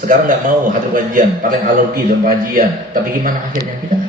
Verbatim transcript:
Sekarang nggak mau hadir kajian, paling alergi dalam kajian. Tapi gimana akhirnya kita?